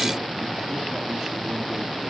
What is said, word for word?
(no speech)